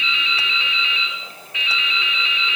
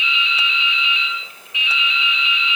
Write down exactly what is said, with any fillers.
(no speech)